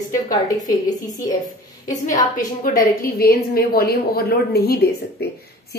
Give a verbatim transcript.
Cardiac failure सी C F, इसमें आप patient को डायरेक्टली वेन्स में वॉल्यूम ओवरलोड नहीं दे सकते।